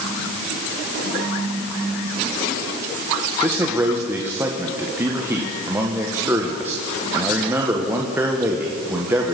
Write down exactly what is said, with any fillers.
This had raised the excitement to fever heat among the excursionists, and I remember one fair lady who endeavored